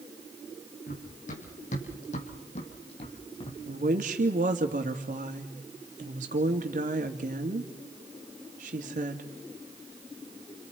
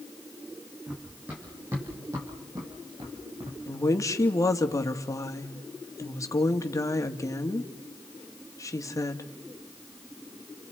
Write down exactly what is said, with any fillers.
When she was a butterfly and was going to die again, she said,